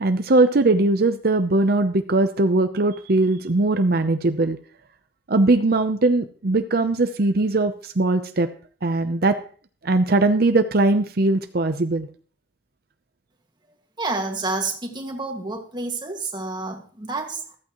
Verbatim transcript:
And this also reduces the burnout because the workload feels more manageable. A big mountain becomes a series of small steps, and that and suddenly the climb feels possible. Yes, uh, speaking about workplaces, uh, that's